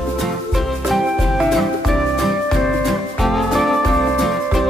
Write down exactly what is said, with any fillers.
(no speech)